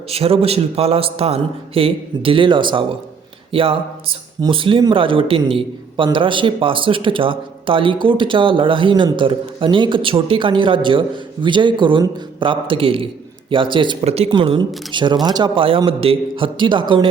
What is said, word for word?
शरभशिल्पाला स्थान हे दिलेलं असावं. याच मुस्लिम राजवटींनी पंधराशे पासष्टच्या तालिकोटच्या लढाईनंतर अनेक छोटेखानी राज्य विजय करून प्राप्त केली. याचेच प्रतीक म्हणून शरभाच्या पायामध्ये हत्ती दाखवणे